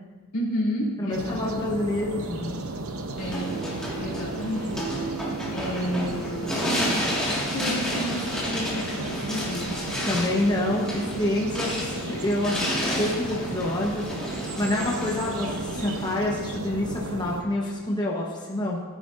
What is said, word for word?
Uhum, Também falar exato. brasileiro. É, exatamente. É, ciências, Também não. E ciências, eu assisti todos os episódios, mas não é uma coisa, ah, vou sentar e assistir do início ao final, que nem eu fiz com The Office, não.